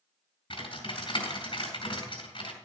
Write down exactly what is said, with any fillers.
(no speech)